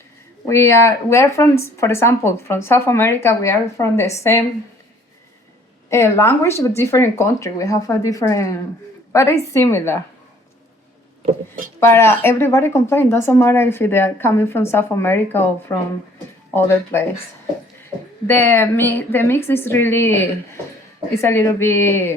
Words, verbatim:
We are we are from, for example, from South America. We are from the same uh, language, but different country. We have a different, but it's similar. But uh, everybody complains. Doesn't matter if they are coming from South America or from other place. The mi- the mix is really, it's a little bit.